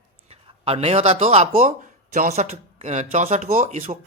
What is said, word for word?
और नहीं होता तो आपको चौंसठ चौंसठ को इसको